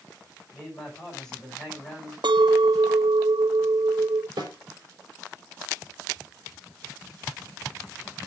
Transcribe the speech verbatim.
Me and my partners have been hanging around.